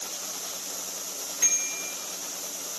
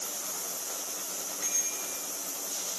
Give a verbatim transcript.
(no speech)